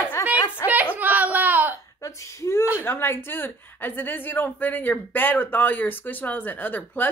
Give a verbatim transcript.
Big Squishmallow. That's huge. I'm like, dude, as it is, you don't fit in your bed with all your Squishmallows and other plush